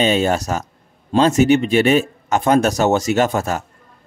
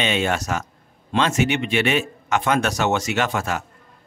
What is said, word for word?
Yasa man Sidi Bujede afanda sa wasiga fata